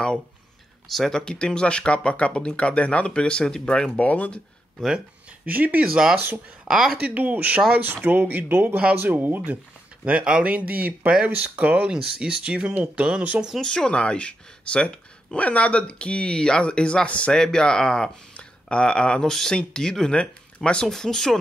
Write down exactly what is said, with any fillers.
certo? Aqui temos as capas, a capa do encadernado pelo excelente Brian Bolland, né? Gibizaço, arte do Charles Stroh e Doug Hazelwood, né? Além de Paris Collins e Steve Montano, são funcionais, certo? Não é nada que exacerbe a, a, a, a nossos sentidos, né? Mas são funcionais.